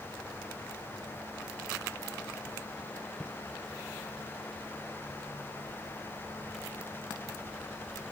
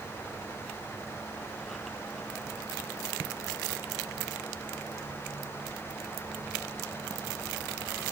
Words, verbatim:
(no speech)